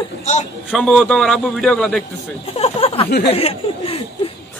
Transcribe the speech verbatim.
সম্ভবত আমার আব্বু ভিডিওগুলো দেখতেছে।